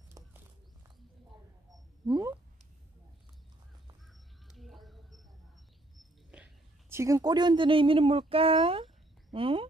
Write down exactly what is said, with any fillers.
응? 지금 꼬리 흔드는 의미는 뭘까? 응?